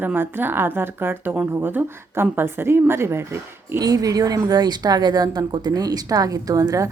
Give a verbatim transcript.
ಮಾತ್ರ ಆಧಾರ್ ಕಾರ್ಡ್ ತೊಗೊಂಡು ಹೋಗೋದು ಕಂಪಲ್ಸರಿ ಮರಿಬೇಡ್ರಿ. ಈ ವಿಡಿಯೋ ನಿಮ್ಗೆ ಇಷ್ಟ ಆಗ್ಯದ ಅಂತ ಅನ್ಕೋತೀನಿ. ಇಷ್ಟ ಆಗಿತ್ತು ಅಂದ್ರೆ